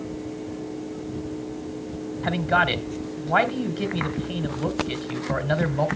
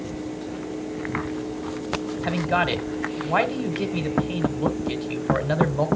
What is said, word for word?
Having got it, why do you give me the pain of looking at you for another moment?